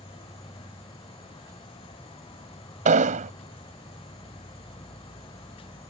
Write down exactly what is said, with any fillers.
(no speech)